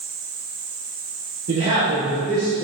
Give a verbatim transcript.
It happened at this